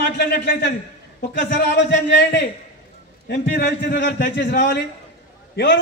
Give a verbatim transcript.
మాట్లాడినట్లయితది. ఒక్కసారి ఆలోచన చేయండి. ఎంపీ రవిచంద్ర గారు దయచేసి రావాలి. ఎవరు